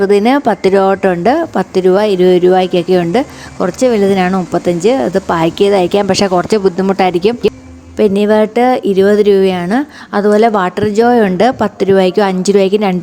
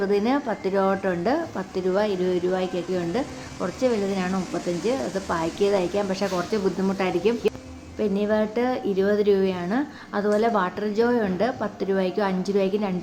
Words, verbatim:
ഇതിന് പത്ത് രൂപ തൊട്ടുണ്ട്, പത്ത് രൂപ ഇരുപത് രൂപയ്ക്കൊക്കെ ഉണ്ട്. കുറച്ച് വലുതിനാണ് മുപ്പത്തഞ്ച്. അത് പാക്ക് ചെയ്ത് അയക്കാം, പക്ഷേ കുറച്ച് ബുദ്ധിമുട്ടായിരിക്കും. പെന്നിവേർട്ട് ഇരുപത് രൂപയാണ്. അതുപോലെ വാട്ടർ ജോയ് ഉണ്ട്, പത്ത് രൂപയ്ക്കും അഞ്ച് രൂപയ്ക്കും രണ്ട്